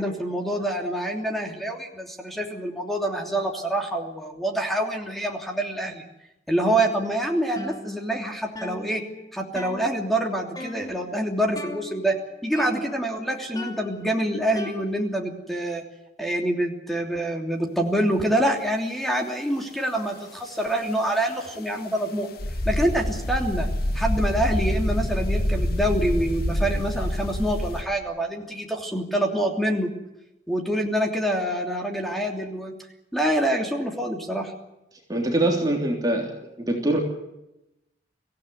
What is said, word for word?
في الموضوع ده، أنا مع إن أنا أهلاوي بس أنا شايف إن الموضوع ده مهزلة بصراحة، وواضح أوي إن هي محاباة للأهلي، اللي هو طب ما يا عم هننفذ اللائحة حتى لو إيه، حتى لو الأهلي اتضر بعد كده، لو الأهلي اتضر في الموسم ده يجي بعد كده ما يقولكش إن أنت بتجامل الأهلي وإن أنت بت يعني بت بتطبل له كده، لا يعني ايه ايه المشكله لما تتخسر الاهلي انه على الاقل اخصم يا عم ثلاث نقط، لكن انت هتستنى لحد ما الاهلي يا اما مثلا يركب الدوري ويبقى فارق مثلا خمس نقط ولا حاجه وبعدين تيجي تخصم ثلاث نقط منه وتقول ان انا كده انا راجل عادل و... لا لا شغل فاضي بصراحه. انت كده اصلا انت بتضر